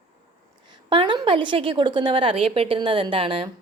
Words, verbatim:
പണം പലിശയ്ക്ക് കൊടുക്കുന്നവർ അറിയപ്പെട്ടിരുന്നത് എന്താണ്?